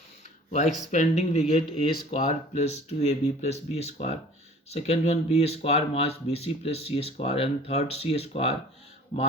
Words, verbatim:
by expanding we get a square plus two a b plus b square. Second one b square minus bc plus c square, and third c square